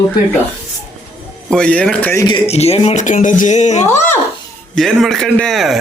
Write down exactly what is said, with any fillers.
ಉಪ್ಪಿಟ್ಟು. ಓ ಏನ ಕೈಗೆ ಏನ್ ಮಾಡ್ಕೊಂಡಜೆ? ಏನ್ ಮಾಡ್ಕೊಂಡೆ?